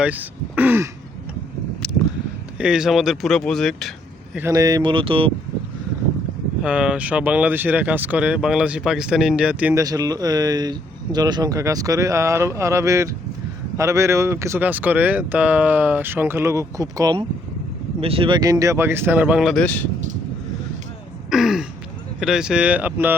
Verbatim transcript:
Guys এই যে আমাদের পুরো প্রজেক্ট। এখানে মূলত সব বাংলাদেশিরা কাজ করে, বাংলাদেশি, পাকিস্তান, ইন্ডিয়া তিন দেশের জনসংখ্যা কাজ করে। আর আরবের আরবেরও কিছু কাজ করে, তা সংখ্যালঘু খুব কম, বেশিরভাগ ইন্ডিয়া, পাকিস্তান আর বাংলাদেশ। এটা হচ্ছে আপনার